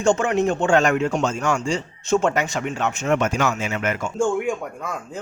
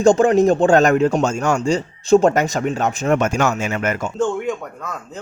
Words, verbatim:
இதுக்கப்புறம் நீங்கள் போடுற எல்லா வீடியோக்கும் பார்த்தீங்கன்னா வந்து சூப்பர் தேங்க்ஸ் அப்படின்ற ஆப்ஷனுமே பார்த்தீங்கன்னா வந்து என்ன இருக்கும். இந்த வீடியோ பார்த்தீங்கன்னா வந்து